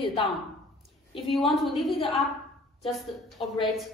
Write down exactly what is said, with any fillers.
it down. If you want to lift it up, just operate